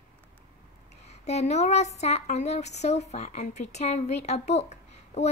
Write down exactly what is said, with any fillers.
Then Nora sat on the sofa and pretended to read a book.